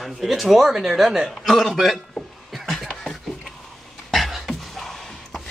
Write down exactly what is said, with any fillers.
It gets warm in there, doesn't it? A little bit.